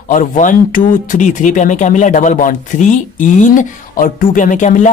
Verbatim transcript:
और one two three, three पे हमें क्या मिला डबल बॉन्ड, थ्री इन और टू पे हमें क्या मिला